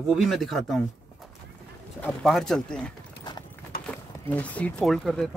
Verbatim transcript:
वो भी मैं दिखाता हूँ। अब बाहर चलते हैं, मैं सीट फोल्ड कर देता हूँ।